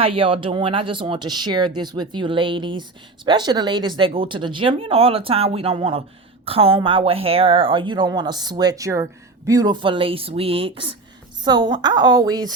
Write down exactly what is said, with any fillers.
How y'all doing? I just want to share this with you ladies, especially the ladies that go to the gym. You know, all the time we don't want to comb our hair, or you don't want to sweat your beautiful lace wigs. So I always